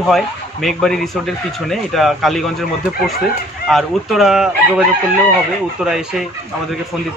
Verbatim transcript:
হয় মেঘবাড়ি রিসোর্টের পিছনে, এটা কালীগঞ্জের মধ্যে পড়ছে। আর উত্তরা যোগাযোগ করলেও হবে, উত্তরা এসে আমাদেরকে ফোন দিতে